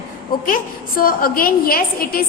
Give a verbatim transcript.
Okay, so again, yes, it is